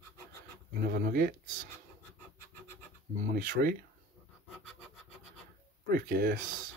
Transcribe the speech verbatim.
Another nugget. Money tree. Briefcase.